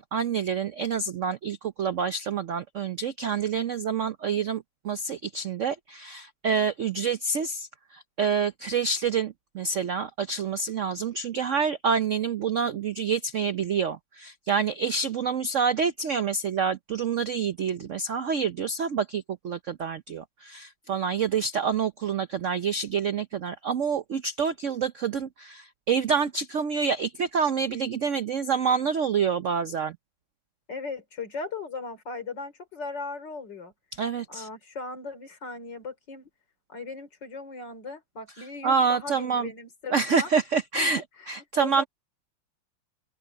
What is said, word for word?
annelerin en azından ilkokula başlamadan önce kendilerine zaman ayırması için de e, ücretsiz e, kreşlerin mesela açılması lazım. Çünkü her annenin buna gücü yetmeyebiliyor. Yani eşi buna müsaade etmiyor mesela, durumları iyi değildir mesela, hayır diyor, sen bak ilkokula kadar diyor falan, ya da işte anaokuluna kadar, yaşı gelene kadar. Ama o üç dört yılda kadın evden çıkamıyor, ya ekmek almaya bile gidemediği zamanlar oluyor bazen. Evet, çocuğa da o zaman faydadan çok zararı oluyor. Evet. Aa, şu anda bir saniye bakayım. Ay benim çocuğum uyandı. Bak bir yüz Aa daha bindi tamam. benim sırama. O Tamam. zaman